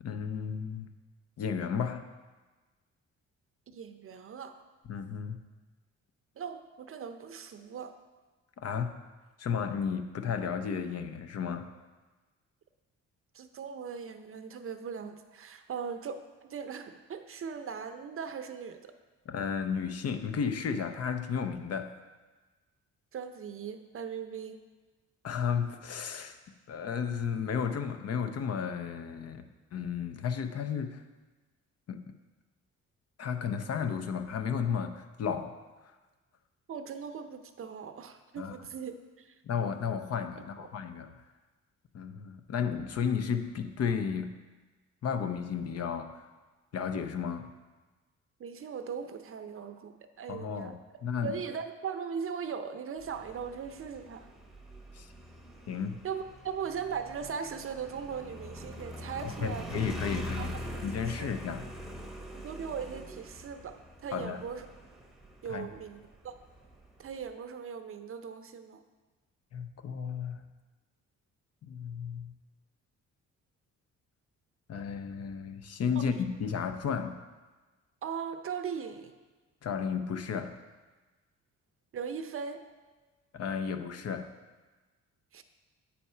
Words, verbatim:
嗯，演员吧。演员啊，嗯哼。那我这能不熟啊？啊，是吗？你不太了解演员是吗？这中国的演员特别不了解。嗯，中这个是男的还是女的？嗯、女性，你可以试一下，她还挺有名的。章子怡、范冰冰。啊，呃，没有这么没有这么，嗯，她是她是，嗯，她可能三十多岁吧，还没有那么老。我真的会不知道，对不啊。起。那我那我换一个，那我换一个。嗯，那你所以你是比对外国明星比较了解是吗？明星我都不太了解。哎呀，哦，那可以，但是外国明星我有，你可以想一个，我可以试试看。行。要不要不我先把这个三十岁的中国女明星给猜出来，可以可以可以，你先试一下。多给我一些提示吧。她好的。演过什么有看名的？她演过什么有名的东西吗？过了。嗯嗯，《仙剑奇侠传》。哦，赵丽颖、赵丽颖不是。刘亦菲。嗯，也不是。